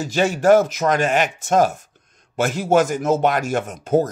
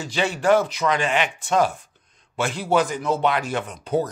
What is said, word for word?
J-Dub trying to act tough, but he wasn't nobody of importance.